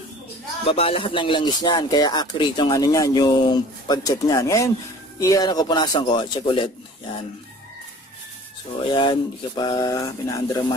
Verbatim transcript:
baba lahat ng langis niyan. Kaya accurate yung ano niyan, yung pag-check niyan. Ngayon, iyan ko, punasan ko. Check ulit. Yan. So, ayan. Hindi ka pa pina-under